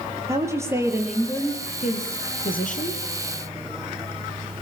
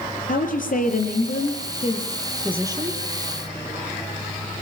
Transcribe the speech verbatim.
How would you say it in England, his position?